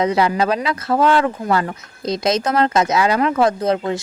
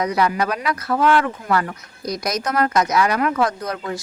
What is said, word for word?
কাজ, রান্না বান্না, খাওয়া আর ঘুমানো, এটাই তো আমার কাজ। আর আমার ঘর দুয়ার পরিষ্কার